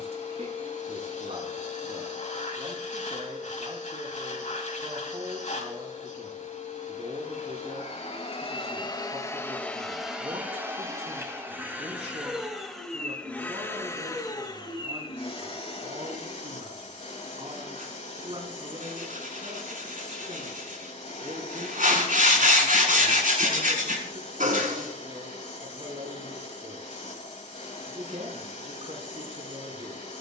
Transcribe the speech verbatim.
Speaking is loud, but once you play quite carefully for a whole hour together, with all the vigor that you possibly can, what contentment will share through a prolongation of one is all you imagine, on to an array of perfect sentences, all neatly necessary in the particular detail of her own experience. And again, requested to know you.